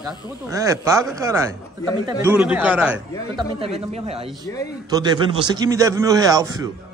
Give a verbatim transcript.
É, paga, caralho. Duro do caralho. Você também tá devendo mil reais. Tô devendo você que me deve mil real, filho.